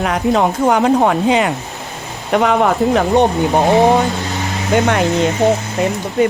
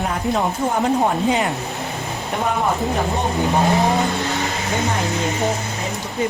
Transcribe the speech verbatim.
ลาพี่น้องคือว่ามันห่อนแห้งแต่ว่าว่าถึงเหลืองร่มนี่บอกโอ้ยใบใหม่นี่พกเต็มไป